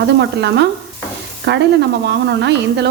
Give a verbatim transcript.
அது மட்டும் இல்லாமல் கடையில் நம்ம வாங்கினோன்னா எந்த